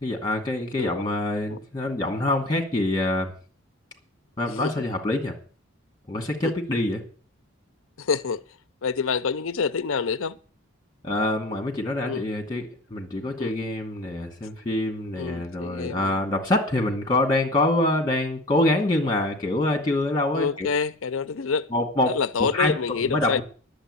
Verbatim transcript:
cái gi- à, cái cái giọng ờ, nó giọng nó không khác gì ờ, mà nói sao cho hợp lý nhỉ? Một cái xác chết biết đi vậy. Vậy thì bạn có những cái sở thích nào nữa không? Ờ, ngoài mấy chị nói ra thì Ừm, ờ, chơi mình chỉ có chơi ừm, game nè, xem phim nè, ừm, chơi rồi game. à, đọc sách thì mình có đang có ờ, đang cố gắng nhưng mà kiểu ờ, chưa ở đâu á, OK, kiểu cái đó rất rất một rất một là một tốt hai đấy, mình nghĩ tuần đọc mới đọc sách